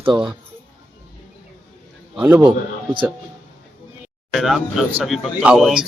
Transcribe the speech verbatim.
तो अनुभव कुछ राम सब सभी भक्तों को